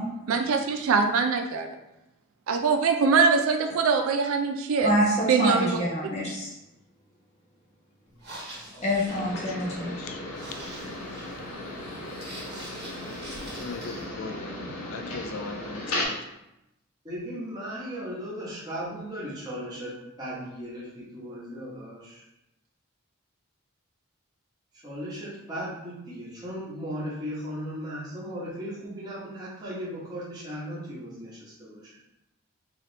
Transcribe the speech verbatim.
من کسی رو شهروند نکردم. بابا هومن وبسایت خود آقای همین کیه؟ بنیامین. ارفان ترنتوش ببین مهیار داداش قبول داری چالشت بدی گرفتی تو بازی داداش؟ چالشت بد بود دیگه، چون معرفه خانم مهسا معرفه خوبی نبود حتی اگه با کارت شهروند توی بازی نشسته باشه.